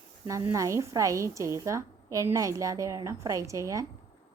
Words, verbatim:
നന്നായി ഫ്രൈ ചെയ്യുക. എണ്ണ ഇല്ലാതെ വേണം ഫ്രൈ ചെയ്യാൻ.